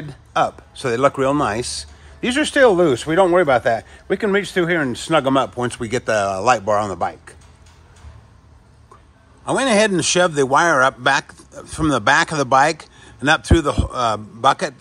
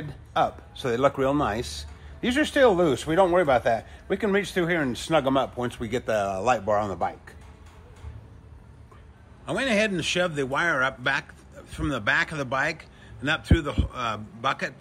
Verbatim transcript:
up, so they look real nice. These are still loose. We don't worry about that. We can reach through here and snug them up once we get the light bar on the bike. I went ahead and shoved the wire up back from the back of the bike and up through the uh, bucket